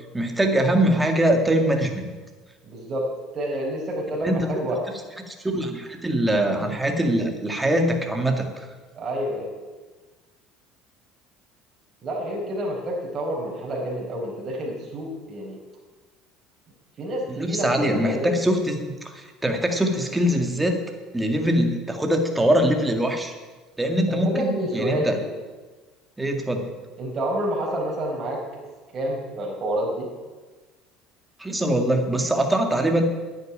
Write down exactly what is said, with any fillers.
محتاج اهم حاجه تايم مانجمنت. بالظبط، تا- لسه كنت اقول لك انت محتاج تقدر وقت. تفصل حياه الشغل عن حياه ال- عن حياه ال- حياتك عامه. ايوه ايوه. لا غير كده محتاج تطور من حلقة جامد قوي، انت داخل السوق يعني، في ناس منافسه تقيلة عاليه، محتاج جدا. سوفت. انت محتاج سوفت سكيلز بالذات لليفل تاخدها تطورها الليفل الوحش. لان انت طب ممكن فكك من يعني سؤال انت. كده، ايه، اتفضل. انت عمر ما حصل مثلا معاك سكام في الحوارات دي؟ حصل والله، بس قطعت عليه بقى.